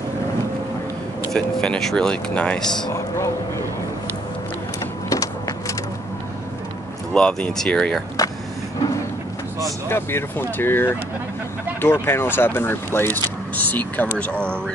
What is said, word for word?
Fit and finish really nice. Love the interior. It's got a beautiful interior. Door panels have been replaced. Seat covers are original.